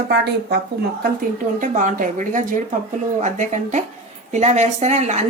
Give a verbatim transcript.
పాటు పప్పు మొక్కలు తింటూ ఉంటే బాగుంటాయి. విడిగా జీడిపప్పులు అద్దె కంటే ఇలా వేస్తేనే